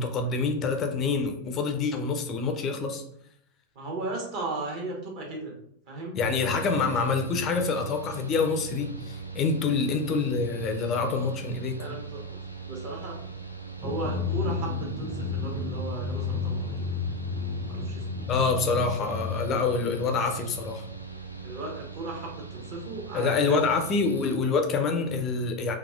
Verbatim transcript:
متقدمين تلاتة اتنين وفاضل دقيقه ونص والماتش يخلص. ما هو يا اسطى هي بتبقى كده فاهم. يعني الحكم ما ما عملكوش حاجه في اتوقع في الدقيقه ونص دي. انتوا ال... انتوا اللي اللي ضيعتوا الماتش من ايديكم. كلام مظبوط بصراحه. هو كوره حق تنصف الراجل اللي هو جاله سرطان مرتين ده، معرفش اسمه. اه بصراحه آه، لا ال- الواد عافي بصراحه. الواد الكوره حق تنصفه لا على الواد عافي وال- والواد كمان ال... يعني